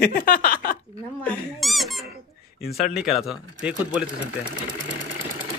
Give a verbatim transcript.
Insult नहीं करा था, ते खुद बोले थे सुनते हैं।